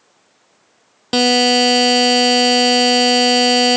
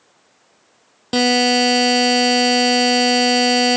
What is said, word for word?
(no speech)